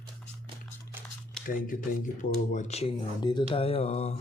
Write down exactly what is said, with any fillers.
Thank you, thank you for watching. Oh, dito tayo. Oh.